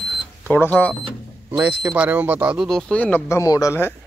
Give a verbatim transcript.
थोड़ा सा मैं इसके बारे में बता दूं दोस्तों, ये नब्बे मॉडल है।